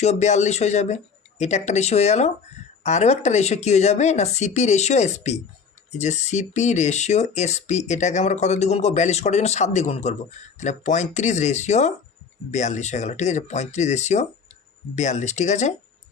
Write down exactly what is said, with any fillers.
টিও বিয়াল্লিশ হয়ে যাবে। এটা একটা রেশিও হয়ে গেল। আরও একটা রেশিও কী হয়ে যাবে না সিপি রেশিও এসপি। এই যে সিপি রেশিও এসপি এটাকে আমরা কত দ্বিগুণ করবো, বিয়াল্লিশ করার জন্য সাত দ্বিগুণ করবো, তাহলে পঁয়ত্রিশ রেশিও বিয়াল্লিশ হয়ে গেল। ঠিক আছে, পঁয়ত্রিশ রেশিও বিয়াল্লিশ। ঠিক আছে।